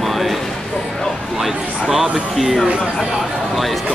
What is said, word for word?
My like barbecue, like it's got